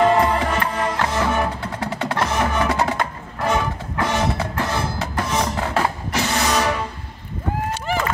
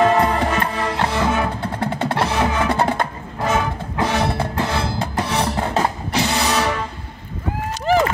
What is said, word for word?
(no speech)